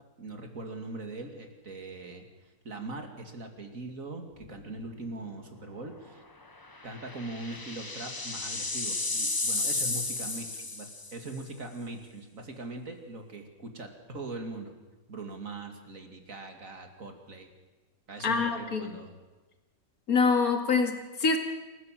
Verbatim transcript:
no recuerdo el nombre de él, este, Lamar es el apellido, que cantó en el último Super Bowl. Canta como un estilo trap más agresivo. Y bueno, eso es música mainstream. Eso es música mainstream. Básicamente lo que escucha todo el mundo. Bruno Mars, Lady Gaga, Coldplay. A eso me Ah, refiero ok. cuando... No, pues sí,